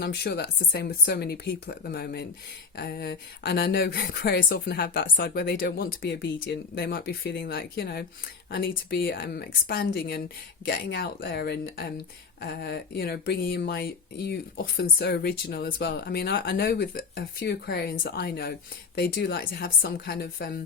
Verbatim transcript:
I'm sure that's the same with so many people at the moment. Uh, and I know Aquarius often have that side where they don't want to be obedient. They might be feeling like, you know, I need to be um, expanding and getting out there and, um, uh, you know, bringing in my, you often so original as well. I mean, I, I know with a few Aquarians that I know, they do like to have some kind of um,